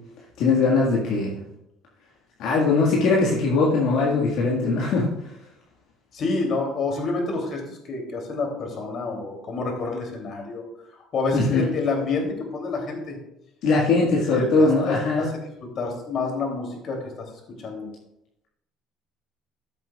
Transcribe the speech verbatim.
tienes ganas de que algo, ¿no? Siquiera que se equivoquen o algo diferente, ¿no? Sí, ¿no? O simplemente los gestos que, que hace la persona o cómo recorre el escenario, o a veces el, el ambiente que pone la gente. La gente, sobre todo, ¿no? Hace, hace disfrutar más la música que estás escuchando.